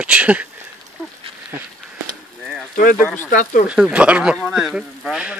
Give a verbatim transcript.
To je degustator. Barman. Barman.